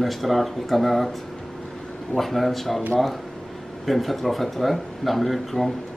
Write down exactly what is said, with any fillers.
الاشتراك بالقناة، واحنا ان شاء الله بين فترة وفترة نعمل لكم